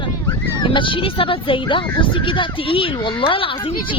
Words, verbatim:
الماتشيني ثبت زي ده. بصي كده تقيل والله العظيم تقيل.